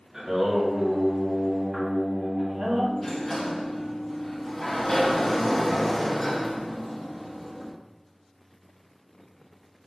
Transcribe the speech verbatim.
Hello. Hello.